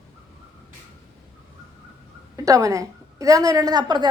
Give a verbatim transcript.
ഇട്ടോ മോനെ, ഇതാന്ന് പറയുന്നത് അപ്പുറത്തെ